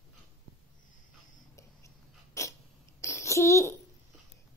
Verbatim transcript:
She